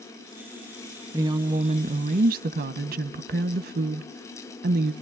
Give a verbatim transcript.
The young woman arranged the cottage and prepared the food, and the